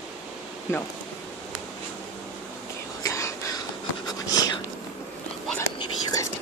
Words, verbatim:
No. Okay, hold on. Yeah. Hold on, maybe you guys can